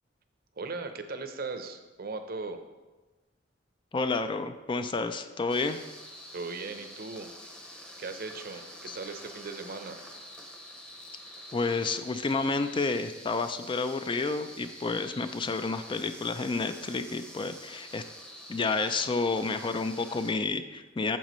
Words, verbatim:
Hola, ¿qué tal estás? ¿Cómo va todo? Hola, bro, ¿cómo estás? ¿Todo bien? ¿Todo bien? ¿Y tú? ¿Qué has hecho? ¿Qué tal este fin de semana? Pues últimamente estaba súper aburrido y pues me puse a ver unas películas en Netflix y pues es- ya eso mejoró un poco mi, mi